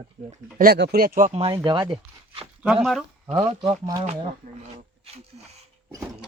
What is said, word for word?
એટલે ગફુરિયા ચોક મારી જવા દે. ચોક મારું? હા ચોક મારો.